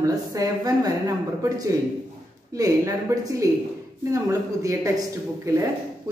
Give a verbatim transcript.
നമ്മൾ സെവൻ വരെ നമ്പർ പഠിച്ചു കഴിഞ്ഞു അല്ലേ? എല്ലാവരും പഠിച്ചില്ലേ? ഇനി നമ്മൾ പുതിയ ടെക്സ്റ്റ് ബുക്കിൽ